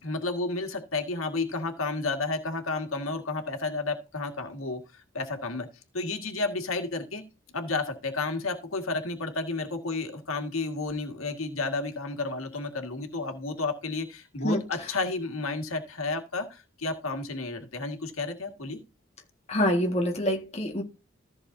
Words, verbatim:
मतलब वो मिल सकता है कि हाँ भाई, कहाँ काम ज़्यादा है, कहाँ काम कम है और कहाँ पैसा ज़्यादा है, कहाँ का वो पैसा कम है। तो ये चीज़ें आप डिसाइड करके आप जा सकते हैं। काम से आपको कोई फ़र्क नहीं पड़ता कि मेरे को कोई काम की वो नहीं है कि ज़्यादा भी काम करवा लो तो मैं कर लूँगी। तो अब वो तो आपके लिए बहुत हुँ। अच्छा ही माइंडसेट है आपका कि आप काम से नहीं डरते। हाँ जी, कुछ कह रहे थे आप? बोलिए। हाँ, ये बोल रहे थे लाइक कि